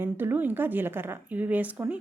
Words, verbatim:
మెంతులు ఇంకా జీలకర్ర ఇవి వేసుకొని